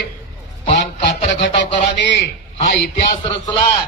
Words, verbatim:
पण कात्र खटावकरांनी हा इतिहास रचला.